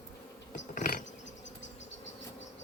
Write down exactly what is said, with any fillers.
(no speech)